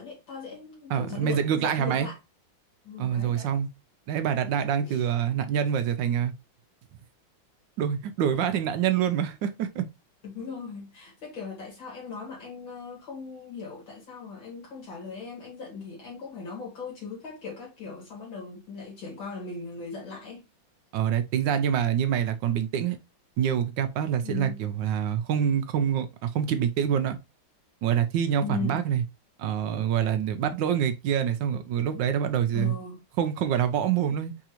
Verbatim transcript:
Tao sẽ Ờ, mày giật ngược lại hả mày? Ừ, Ờ đấy rồi đấy. xong. Đấy bà đặt đại đang từ ờ, nạn nhân vừa trở thành ờ, đổi đổi vai thành nạn nhân luôn mà. Đúng rồi. Thế kiểu là tại sao em nói mà anh ờ, không hiểu, tại sao mà anh không trả lời em, anh giận thì em cũng phải nói một câu chứ, các kiểu các kiểu, xong bắt đầu lại chuyển qua là mình là người giận lại ấy. Ờ đấy tính ra nhưng mà như mày là còn bình tĩnh ấy. Nhiều cái cặp á là sẽ là Ừ. kiểu là không không à, không kịp bình tĩnh luôn á. Gọi là thi nhau phản Ừ. bác này. Ờ, gọi là bắt lỗi người kia này xong rồi, rồi lúc đấy đã bắt đầu Ừ. không không gọi là võ mồm nữa.